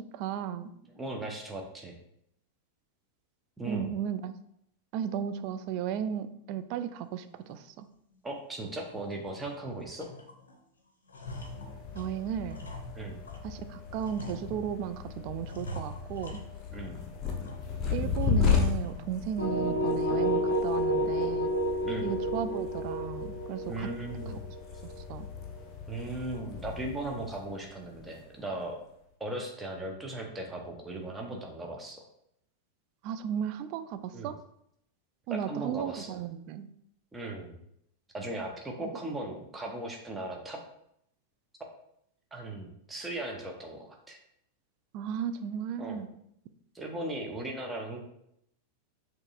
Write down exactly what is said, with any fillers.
좋다. 오늘 날씨 좋았지? 응, 응. 오늘 날씨, 날씨 너무 좋아서 여행을 빨리 가고 싶어졌어. 어, 진짜? 어디 뭐 생각한 거 있어? 여행을 응, 사실 가까운 제주도로만 가도 너무 좋을 것 같고, 응, 일본에 동생이 이번에 여행 갔다 왔는데 되게 응, 좋아 보이더라. 그래서 가, 응, 가고 싶었어. 음, 나도 일본 한번 가보고 싶었는데, 나 어렸을 때 한 열두 살 때 가보고 일본 한 번도 안 가봤어. 아, 정말 한 번 응, 가봤어? 어, 딱 한 나도 번 한 번 가봤어. 가봤는데. 응, 나중에 앞으로 꼭 한 번 가보고 싶은 나라 탑, 탑, 한 삼 안에 들었던 것 같아. 아, 어, 정말. 일본이 우리나라랑